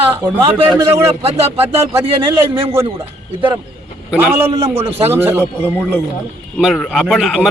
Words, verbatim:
మా పేరు మీద కూడా పద్నా పద్నాలుగు పదిహేను ఏళ్ళు అయింది మేము కొని కూడా ఇద్దరం సగం సగం పదమూడులో